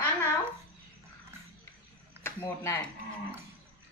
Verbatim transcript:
Ăn nào. Một này.